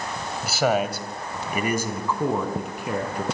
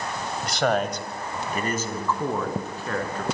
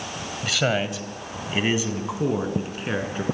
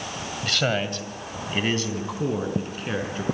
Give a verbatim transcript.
Besides, it is in accord with the character.